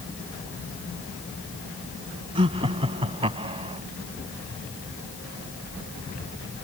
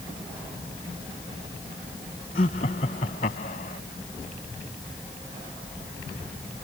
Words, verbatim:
(no speech)